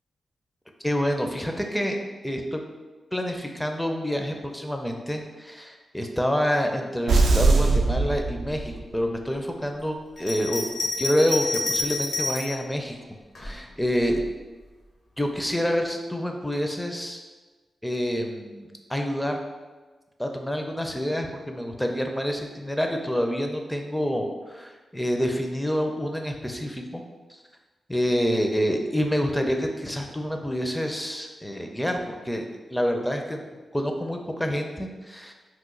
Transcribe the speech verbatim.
Qué bueno, fíjate que estoy planificando un viaje próximamente. Estaba entre visitar Guatemala y México, pero me estoy enfocando, eh, o quiero que posiblemente vaya a México. Eh, yo quisiera ver si tú me pudieses eh, ayudar a tomar algunas ideas porque me gustaría armar ese itinerario. Todavía no tengo eh, definido uno en específico. Eh, y me gustaría que quizás tú me pudieses eh, guiar, porque la verdad es que conozco muy poca gente